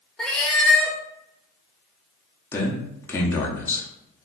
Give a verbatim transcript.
Then came darkness.